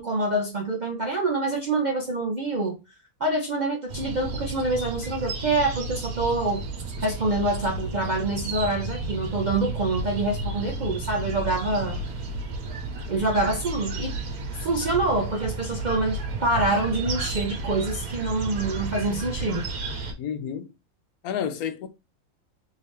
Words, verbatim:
incomodados com aquilo, perguntarem, ah, Nana, mas eu te mandei, você não viu? Olha, eu te mandei, tô te ligando porque eu te mandei mensagem, você não viu? Porque é porque eu só tô respondendo o WhatsApp do trabalho nesses horários aqui, não tô dando conta de responder tudo, sabe? Eu jogava, eu jogava assim, e funcionou, porque as pessoas pelo menos pararam de me encher de coisas que não, não faziam sentido. Uhum. Ah, não, isso aí